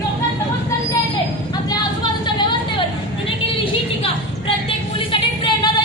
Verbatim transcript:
लोकांना समजतात द्यायचे आपल्या आजूबाजूच्या व्यवस्थेवर तिने केलेली ही टीका प्रत्येक मुलीसाठी प्रेरणादायी